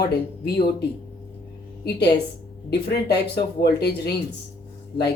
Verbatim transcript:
model V O T. It has different types of voltage range like